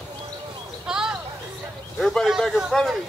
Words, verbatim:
Everybody back in front of me.